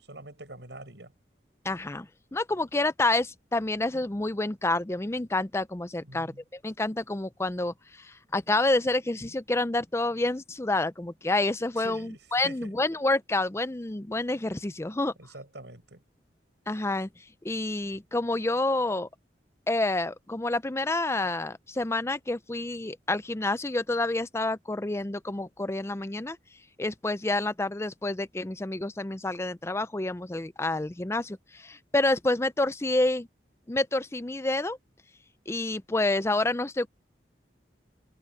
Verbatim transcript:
solamente caminar y ya. Ajá. No, como quiera, ta- es, también eso es muy buen cardio. A mí me encanta como hacer Ujú. cardio. A mí me encanta como cuando acabe de hacer ejercicio, quiero andar todo bien sudada, como que, ay, ese fue Sí, un buen, buen workout, buen, buen ejercicio. exactamente. Ajá. Y como yo, eh, como la primera semana que fui al gimnasio, yo todavía estaba corriendo como corría en la mañana. Y después ya en la tarde, después de que mis amigos también salgan del trabajo, íbamos al, al gimnasio. Pero después me torcí, me torcí mi dedo y pues ahora no estoy